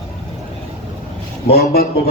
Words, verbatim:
Mohammad